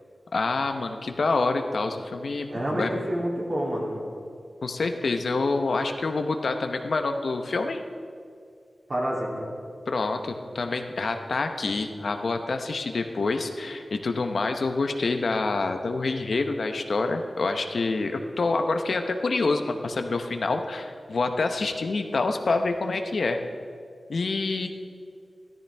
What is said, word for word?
Ah, mano, que da hora e tal. O filme, É realmente um é, filme muito bom, mano. com certeza. Eu acho que eu vou botar também. Como é o nome do filme? Parasita. Pronto, também já tá aqui. Já vou até assistir depois e tudo mais. Eu gostei da, do enredo da história. Eu acho que eu tô agora fiquei até curioso, mano, para saber o final. Vou até assistir e tal, para ver como é que é. E